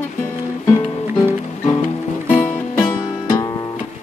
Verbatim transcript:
(no speech)